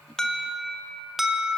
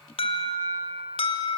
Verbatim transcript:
(no speech)